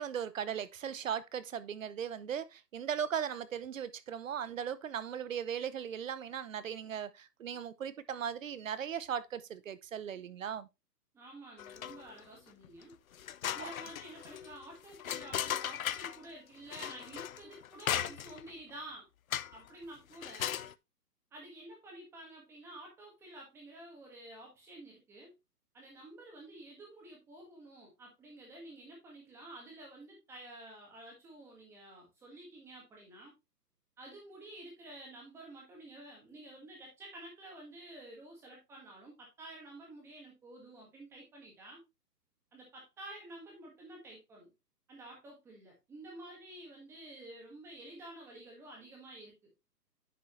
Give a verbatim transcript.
வந்து ஒரு கடல். எக்ஸெல் ஷார்ட்கட்ஸ் அப்படிங்கிறதே வந்து, எந்த அளவுக்கு அத நம்ம தெரிஞ்சு வச்சுக்கிறோமோ, அந்த அளவுக்கு நம்மளுடைய வேலைகள் எல்லாமே ஏன்னா நெறைய நீங்க நீங்க குறிப்பிட்ட மாதிரி நெறைய ஷார்ட்கட்ஸ் இருக்கு எக்ஸெல்ல இல்லீங்களா? ஆமாங்க. ரொம்ப அழகா சொன்னீங்க. இதில வந்து என்ன பண்ணிக்கலாம், ஆட்டோ ஸ்பீட் ஆப்ஷன் கூட இருக்கு. இல்ல நான் இருக்கிறது கூட சோம்பேறி தான் அப்படின்னா கூட, அதுக்கு என்ன பண்ணிப்பாங்க அப்படின்னா, ஆட்டோ ஃபில் அப்படிங்கிற ஒரு ஆப்ஷன் இருக்கு. அந்த நம்பர் வந்து எது முடிய போகணும் அப்படிங்கிறத நீங்க என்ன பண்ணிக்கலாம், அதில வந்து த அதாச்சும் நீங்க சொல்லிட்டீங்க அப்படின்னா, அது முடிய இருக்கிற நம்பர் மட்டும் நீங்க நீங்க வந்து லட்சக்கணக்கில வந்து ரோ செலக்ட் பண்ணாலும், பத்தாயிரம் நம்பர் முடிய எனக்கு போதும் அப்படின்னு டைப் பண்ணிட்டா, அந்த பத்தாயிரம் நம்பர் மட்டும் தான் டைப் பண்ணும். அந்த ஆட்டோ ஃபில்ல. இந்த மாதிரி வந்து ரொம்ப எளிதான வழிகளும் அதிகமா இருக்கு.